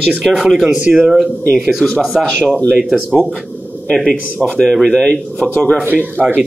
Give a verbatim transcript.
which is carefully considered in Jesus Vasallo latest book, Epics of the Everyday, Photography, Architecture,